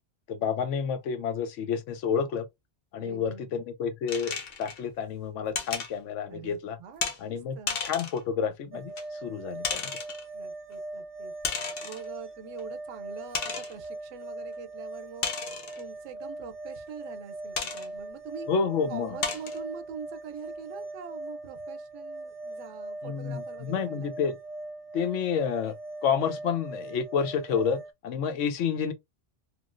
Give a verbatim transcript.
तर बाबांनी मग ते माझं सिरियसनेस ओळखलं आणि हं. वरती त्यांनी पैसे टाकलेत आणि मग मला छान कॅमेरा आम्ही अरे घेतला वाह! आणि मग मस्त. छान फोटोग्राफी माझी सुरू झाली त्यामध्ये. नक्कीच, नक्कीच. मग अ, तुम्ही एवढं चांगलं असं प्रशिक्षण वगैरे घेतल्यावर मग तुमचं एकदम प्रोफेशनल झालं असेल फोटो. मग तुम्ही हो, हो. मग कॉमर्समधून मग तुमचं करियर केलं का मग प्रोफेशनल जा अं, फोटोग्राफर वगैरे नाही म्हणजे बनलात ते मग? ते मी अ, कॉमर्स पण एक वर्ष ठेवलं आणि मग एसी इंजिनिअरिंग